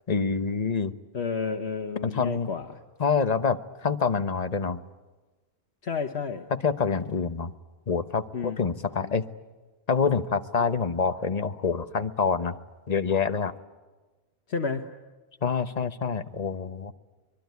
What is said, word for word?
เออเออเออมันมันทง่ายกว่าำใช่แล้วแบบขั้นตอนมันน้อยด้วยเนาะใช่ใช่ถ้าเทียบกับอย่างอื่นเนาะโหถ้าพูดถึงอืมสไตล์เอ้ยถ้าพูดถึงพาสต้าที่ผมบอกเลยนี่โอ้โหขั้นตอนนะเยอะแยะเลยอ่ะใช่ไหมใช่ใช่ใช่โอ้